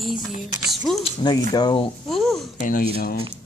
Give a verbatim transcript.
easier. Woo. No, you don't. Woo. Hey, no, you don't.